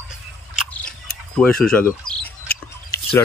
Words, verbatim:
ওই সুস্বাদু।